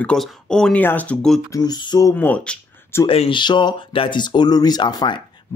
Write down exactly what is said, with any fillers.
because Ooni has to go through so much to ensure that his Oloris are fine.